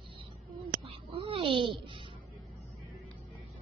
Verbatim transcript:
My life.